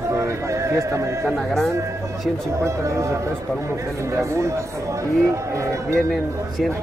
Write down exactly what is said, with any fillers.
de fiesta americana gran, ciento cincuenta millones de pesos para un hotel en Yagul y eh, vienen ciento